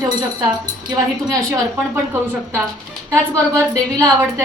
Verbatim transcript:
ठेवू शकता किंवा ही तुम्ही अशी अर्पण पण करू शकता. त्याचबरोबर देवीला आवडते